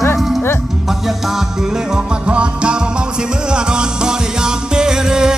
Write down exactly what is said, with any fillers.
บรรยากาศดีเลยออกมาทอดกาวเมาสิเมื่อนอนบริยามเมเร